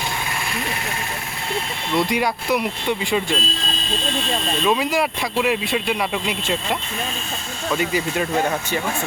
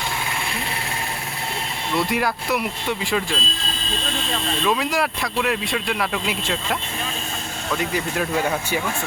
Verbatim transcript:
রতিরাক্ত মুক্ত বিসর্জন, রবীন্দ্রনাথ ঠাকুরের বিসর্জন নাটক নিয়ে কিছু একটা। ওদিক দিয়ে ভিতরে ঢুকে দেখাচ্ছি এখন।